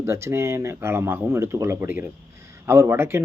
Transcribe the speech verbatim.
தட்சிணாயன காலமாகவும் எடுத்துக்கொள்ளப்படுகிறது. அவர் வடக்கே